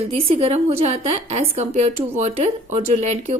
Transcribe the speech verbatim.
जल्दी से गर्म हो जाता है एज कम्पेयर टू वाटर, और जो लेड के